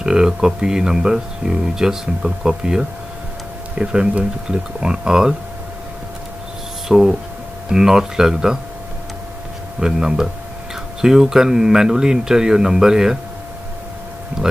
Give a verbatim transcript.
uh, copy numbers, you just simple copy here. If I'm going to click on all, so not select the with number, so you can manually enter your number here.